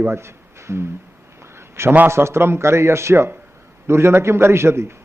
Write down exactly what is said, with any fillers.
વાત છે. ક્ષમા શસ્ત્રમ કરે યશ્ય દુર્જન કિમ કરી શતી.